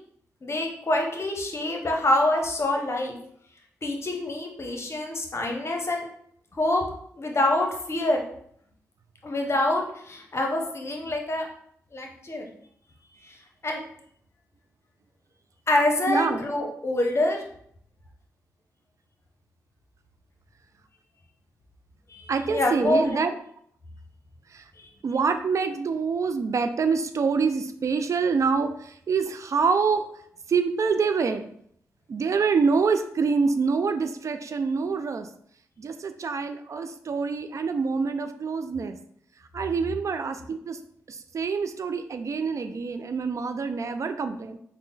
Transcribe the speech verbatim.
They quietly shaped how I saw life, teaching me patience, kindness, and hope without fear, without ever feeling like a lecture. And as I Yeah, grow older, I can yeah, go say ahead. that what makes those bedtime stories special now is how simple they were. There were no screens, no distraction, no rush, just a child, a story, and a moment of closeness. I remember asking the s- same story again and again, and my mother never complained.